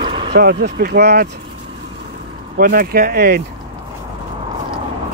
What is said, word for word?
So I'll just be glad when I get in